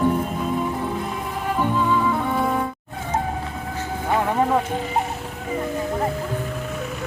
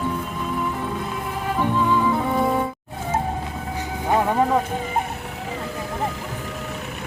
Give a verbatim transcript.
naman,